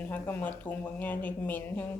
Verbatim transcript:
เขาก็หมดถุงบางอย่างที่เหม็นทั้ง